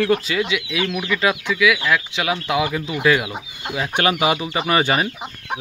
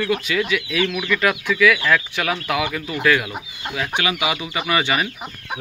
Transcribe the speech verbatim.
করছে যে এই মুরগিটার থেকে এক চালান তাওয়া কিন্তু উঠে গেল। তো এক চালান তাওয়া তুলতে আপনারা জানেন